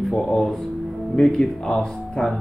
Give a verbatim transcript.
for us, make it our standard.